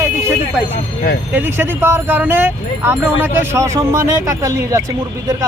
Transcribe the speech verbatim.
এদিক সেদিক পাইছি, এদিক সেদিক পাওয়ার কারণে আমরা ওনাকে সসম্মানে কাকরাইল নিয়ে যাচ্ছি মুরব্বীদের